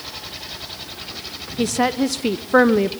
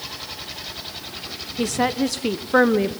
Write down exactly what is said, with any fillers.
He set his feet firmly